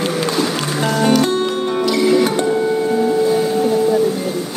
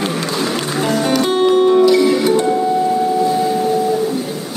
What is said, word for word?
(no speech)